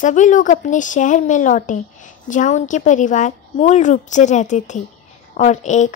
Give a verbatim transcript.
सभी लोग अपने शहर में लौटे जहां उनके परिवार मूल रूप से रहते थे और एक